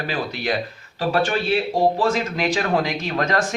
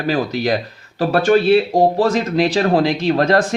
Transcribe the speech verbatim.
में होती है। तो बच्चों ये ऑपोजिट नेचर होने की वजह से